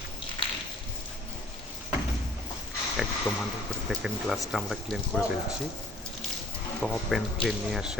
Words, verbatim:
একদম hundred percent second গ্লাসটা আমরা ক্লিন করে ফেলছি। টপ অ্যান্ড ক্লিন নিয়ে আসে